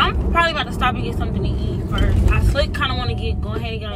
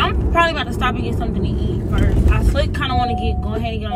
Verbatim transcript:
I'm probably about to stop and get something to eat first. I slick kind of want to get go ahead and get